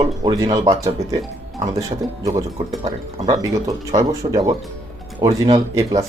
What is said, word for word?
Original বাচ্চা পেতে আমাদের সাথে যোগাযোগ করতে পারেন। আমরা বিগত ছয় বছর যাবৎ অরিজিনাল এ প্লাস